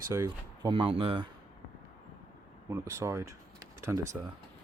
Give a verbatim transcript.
So one mount there, one at the side, pretend it's there.